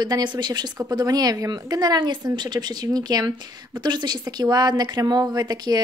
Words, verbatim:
danej osobie się wszystko podoba, nie wiem. Generalnie jestem raczej przeciwnikiem, bo to, że coś jest takie ładne, kremowe, takie